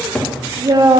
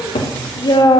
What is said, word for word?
Ja.